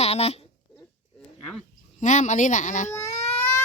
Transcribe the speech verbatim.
นะงามอะไรน่ะนะ